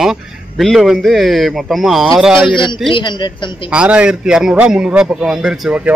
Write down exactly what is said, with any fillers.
Bill வந்து மொத்தமா ஆறாயிரத்தி ஆறாயிரத்தி இரநூறுவா முந்நூறுவா பக்கம் வந்துருச்சு. ஓகேவா?